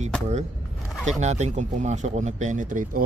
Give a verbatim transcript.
Check natin kung pumasok o nag-penetrate o